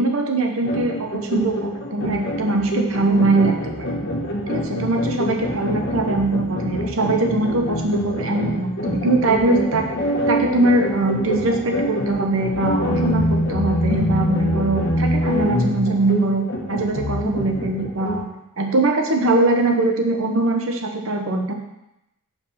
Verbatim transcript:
মনে করো তুমি একজনকে অপছন্দ করো, তোমরা একটা মানুষকে ভালো মায় রাখতে পারো, ঠিক আছে? তোমার যে সবাইকে ভালো রাখতে হবে এমন কোনো কথা নেই, সবাই যে তোমাকেও পছন্দ করবে এমন তুমি কিন্তু তাই বলে তাকে তোমার ডিসরেসপেক্ট করতে হবে বা অসম্মান করতে হবে বা মনে করো থাকে না আমরা মাঝে মাঝে মনে করো মাঝে মাঝে কথা বলে ফেলি বা তোমার কাছে ভালো লাগে না বলে তুমি অন্য মানুষের সাথে তার বন্ডটা